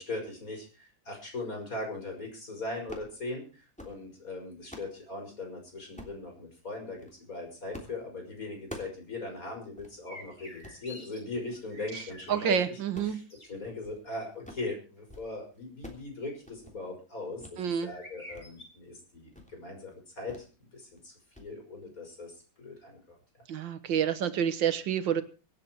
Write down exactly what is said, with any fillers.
stört dich nicht, acht Stunden am Tag unterwegs zu sein oder zehn. Und ähm, es stört dich auch nicht, dann mal zwischendrin noch mit Freunden, da gibt es überall Zeit für. Aber die wenige Zeit, die wir dann haben, die willst du auch noch reduzieren. Also in die Richtung denke ich dann schon Okay. häufig, Mhm. dass ich mir denke so, ah, okay, bevor, wie, wie, wie drücke ich das überhaupt aus, dass ich Mhm. sage, ähm, mir ist die gemeinsame Zeit ein bisschen zu viel, ohne dass das blöd ankommt. Ja. Ah, okay, ja, das ist natürlich sehr schwierig, wo du